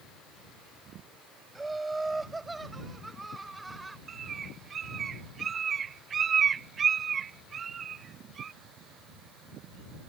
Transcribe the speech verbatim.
(no speech)